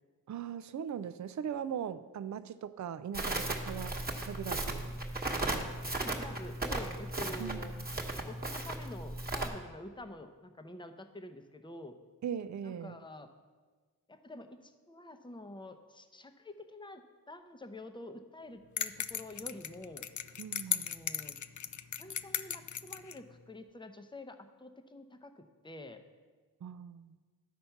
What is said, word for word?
ああ、そうなんですね。それはもう、あ、町とか田舎とか川限らず？限らず、で、えっうと、ん。お月様のカラフルな歌もなんかみんな歌ってるんですけど、ええなんええ。か、やっぱでも一部はその、し社会的な男女平等を訴えるっていうところよりも、うあん。の、犯罪に巻き込まれる確率が女性が圧倒的に高くってああ。